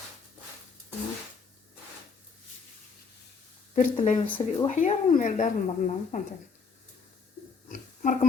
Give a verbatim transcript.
birta la sidii wax yar meel dheer marnaa maanta marka